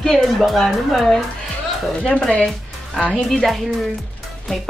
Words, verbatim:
Ken, baka naman. So, syempre, uh, hindi dahil may